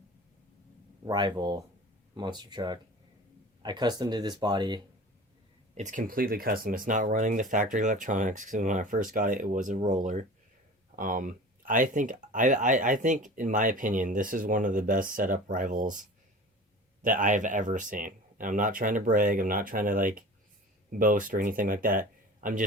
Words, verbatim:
rival monster truck. I custom did this body. It's completely custom. It's not running the factory electronics, because when I first got it, it was a roller. Um, I think, I, I, I think, in my opinion, this is one of the best setup rivals that I've ever seen. And I'm not trying to brag. I'm not trying to, like, boast or anything like that. I'm just